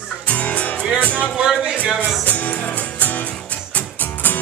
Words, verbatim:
We are not worthy, Kevin.